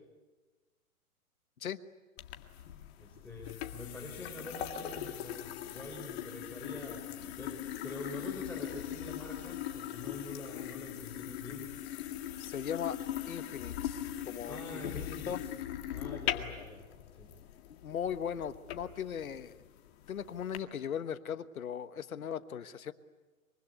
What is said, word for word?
Sí. Este, me parece, a ver, igual me interesaría, pero me gusta repetir la marca, no, no la, no la entendí bien. Se llama Infinix, como ah, infinito. Ah, ya, ya, ya. Muy bueno, no tiene, tiene como un año que llegó al mercado, pero esta nueva actualización